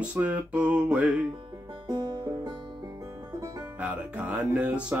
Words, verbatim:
slip away. Out of kindness